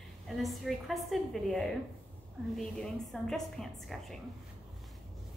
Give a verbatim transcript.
In this requested video, I'm going to be doing some dress pants scratching.